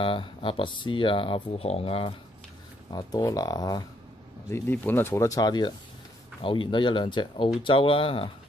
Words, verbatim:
啊阿拔斯啊、阿富汗啊、阿多拿啊，呢呢本啊儲得差啲啦，偶然得一兩隻。澳洲啦